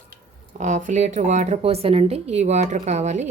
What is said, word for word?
Half litre water పోసానండి. ఈ water కావాలి.